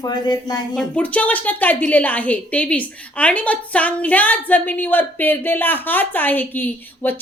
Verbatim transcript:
फळ देत नाही. पण पुढच्या वचनात काय दिलेलं आहे तेवीस, आणि मग चांगल्या जमिनीवर पेरलेला हाच आहे की